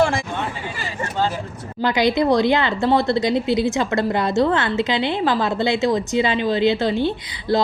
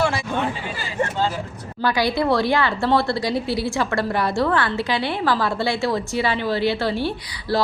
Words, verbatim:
మాకైతే ఒరియా అర్థమవుతుంది కానీ తిరిగి చెప్పడం రాదు. అందుకనే మా మరదలైతే వచ్చి రాని ఒరియాతోని